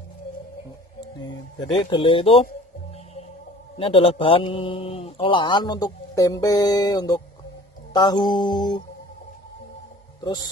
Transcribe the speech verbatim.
Nih, jadi dele itu ini adalah bahan olahan untuk tempe, untuk tahu, terus